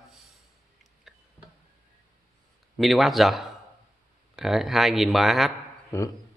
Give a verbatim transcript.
mi li oát giờ. Đấy, hai nghìn mAh. Ừ.